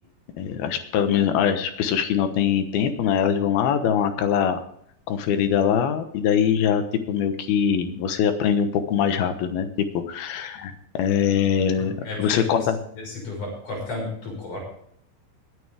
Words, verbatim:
É, acho que pelo menos as pessoas que não têm tempo, né, elas vão lá, dão aquela conferida lá, e daí já, tipo, meio que você aprende um pouco mais rápido, né? Tipo, é, você Everything conta. is, is into corpo, tu corpo.